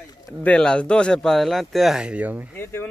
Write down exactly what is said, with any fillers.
De las doce para adelante, ay Dios mío.